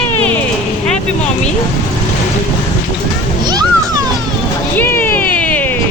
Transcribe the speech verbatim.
Yay! Happy mommy. Yay!